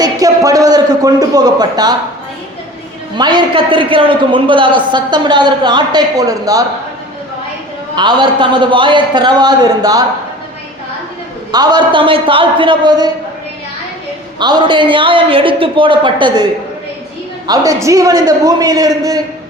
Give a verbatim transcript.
கொண்டு போகப்பட்டார். மயிர் கத்திரிக்கிறவனுக்கு முன்பதாக சத்தமிடாதற்கு ஆட்டை போல் இருந்தார். அவர் தமது வாயை திறவாது இருந்தார். அவர் தம்மை தாழ்த்தின போது அவருடைய நியாயம் எடுத்து போடப்பட்டது. அவருடைய ஜீவன் இந்த பூமியிலிருந்து